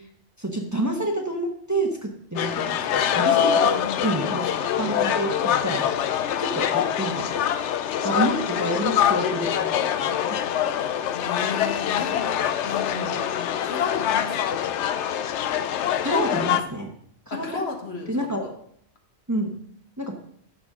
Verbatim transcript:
そう、ちょっと騙されたと思って作ってみた。私も、うん、ハンバーグを作ったら、ちょっとやってみた。あ、もっとこれよろしくお願いします。殻は取りますね。殻は取る。で、なんか、うん、なんか